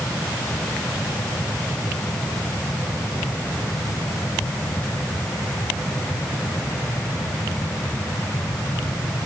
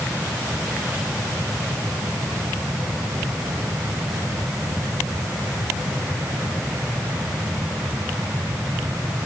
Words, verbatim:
(no speech)